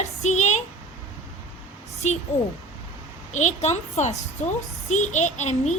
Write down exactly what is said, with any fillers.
C A C O, A come first, so C A M E